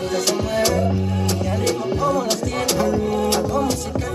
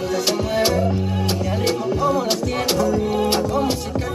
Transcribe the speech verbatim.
Se mueve y al ritmo como los tiene, a cómo se cae.